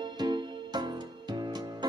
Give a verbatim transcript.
(no speech)